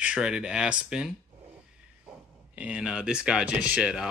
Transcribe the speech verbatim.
shredded aspen. And uh, this guy just shed out.